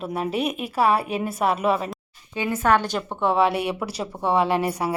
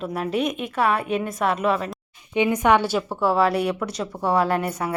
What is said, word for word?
ఉంటుందండి. ఇక ఎన్నిసార్లు అవన్నీ ఎన్నిసార్లు చెప్పుకోవాలి, ఎప్పుడు చెప్పుకోవాలి అనే సంగతి